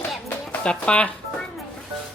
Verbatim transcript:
จัดไป